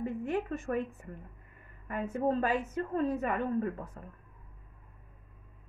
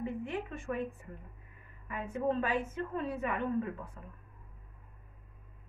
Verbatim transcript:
بالزيت وشويه سمنه. هنسيبهم بقى يسيحوا وننزل عليهم بالبصله.